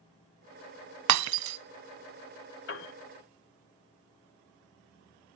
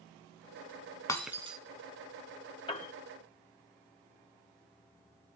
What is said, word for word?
(no speech)